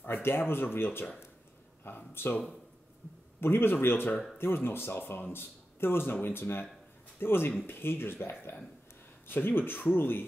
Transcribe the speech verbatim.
Our dad was a realtor. Um, so when he was a realtor, there was no cell phones. There was no internet. There wasn't even pagers back then. So he would truly